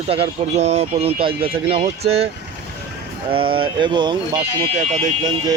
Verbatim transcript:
টাকার পর্যন্ত আজ বেচা কিনা হচ্ছে এবং বাসমতি এটা দেখলেন যে